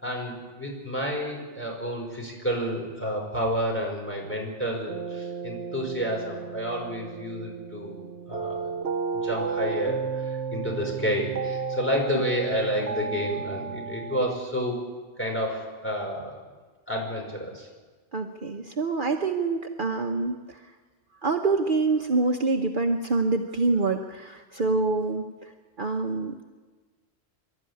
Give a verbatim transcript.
and with my uh, own physical uh, power and my mental enthusiasm, I always use it to uh, jump higher into the sky. So like the way I like the game, and it, it was so kind of uh, adventurous. Okay, so I think um, outdoor games mostly depends on the teamwork. So um,